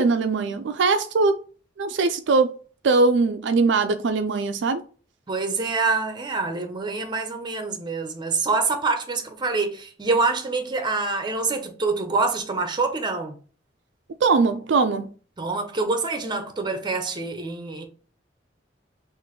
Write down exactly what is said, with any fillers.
na Alemanha. O resto, não sei se estou tão animada com a Alemanha, sabe? Pois é, é, a Alemanha é mais ou menos mesmo. É só essa parte mesmo que eu falei. E eu acho também que a. Eu não sei, tu, tu, tu gosta de tomar chopp, não? Tomo, tomo. Toma, porque eu gostaria de ir na Oktoberfest em,